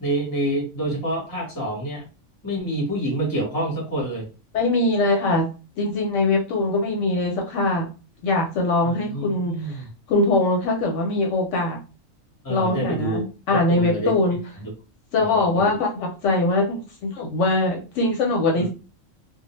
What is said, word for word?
ในในโดยเฉพาะภาคสองเนี่ยไม่มีผู้หญิงมาเกี่ยวข้องสักคนเลยไม่มีเลยค่ะจริงๆในเว็บตูนก็ไม่มีเลยสักภาคอยากจะลองให้คุณคุณพงษ์ถ้าเกิดว่ามีโอกาสลองหาอ่านในเว็บตูนจะบอกว่าประทับใจว่าสนุกมากจริงสนุกกว่าใน